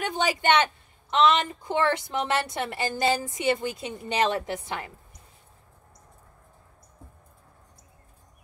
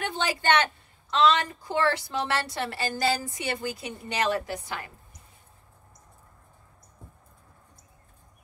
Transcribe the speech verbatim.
of like that on course momentum, and then see if we can nail it this time.